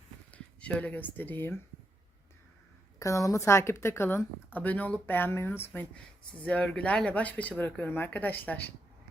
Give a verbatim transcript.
Şöyle göstereyim. Kanalımı takipte kalın. Abone olup beğenmeyi unutmayın. Sizi örgülerle baş başa bırakıyorum arkadaşlar.